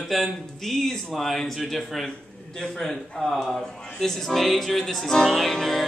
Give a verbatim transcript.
But then these lines are different. Different. Uh, this is major. This is minor.